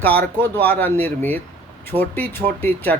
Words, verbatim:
कारकों द्वारा निर्मित छोटी छोटी चट्टान